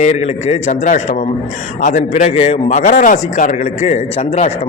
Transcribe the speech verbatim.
நேயர்களுக்கு சந்திராஷ்டமம். அதன் பிறகு மகர ராசிக்காரர்களுக்கு சந்திராஷ்டமம்.